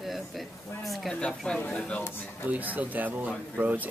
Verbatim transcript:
Uh, but wow. It's got enough development. Will you still dabble in roads?